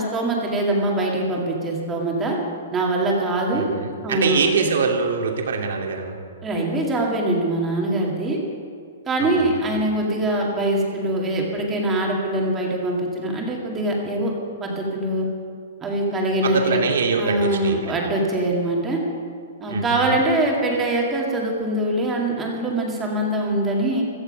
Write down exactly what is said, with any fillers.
స్తోమత లేదమ్మా బయటికి పంపించే స్తోమత. నా వల్ల కాదు. హుహు. అంటే ఆహ్, ఏం చేసేవాళ్ళు వృత్తిపరంగా నాన్నగారు? రైల్వే జాబేనండి మా నాన్నగారిది. కానీ అవునా? ఆయన కొద్దిగా భయస్థులు. ఎ ఎప్పటికైనా ఆడపిల్లని బయటకి పంపించడం అంటే కొద్దిగా ఏవో పద్ధతులు అవి కలిగినవి. పద్ధతులనేయి ఏయ్యో ఆ! అడ్డొచ్చినియి. అడ్డొచ్చాయన్నమాట. ఆహ్, హుహు. కావాలంటే పెళ్ళయ్యాక చదువుకుందువులే అన్ అందులో మంచి సంబంధం ఉందని